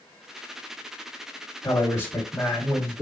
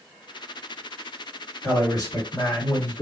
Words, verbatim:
how I respect man when